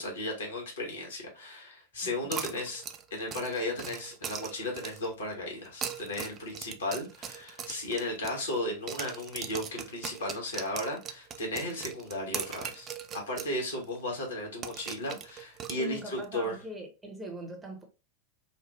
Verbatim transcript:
O sea, yo ya tengo experiencia. Segundo, tenés, en el paracaídas tenés, en la mochila tenés dos paracaídas. Tenés el principal, si en el caso de en una en un millón que el principal no se abra, tenés el secundario otra vez. Aparte de eso, vos vas a tener tu mochila y el Pero capaz instructor. que el segundo tampoco.